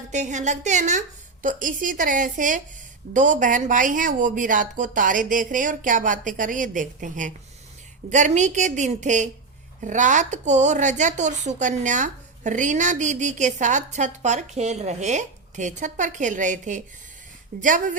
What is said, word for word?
लगते हैं लगते हैं ना। तो इसी तरह से दो बहन भाई हैं, वो भी रात को तारे देख रहे हैं और क्या बातें कर रही है देखते हैं। गर्मी के दिन थे, रात को रजत और सुकन्या रीना दीदी के साथ छत पर खेल रहे थे छत पर खेल रहे थे जब